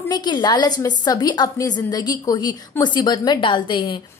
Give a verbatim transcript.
लूटने की लालच में सभी अपनी जिंदगी को ही मुसीबत में डालते हैं।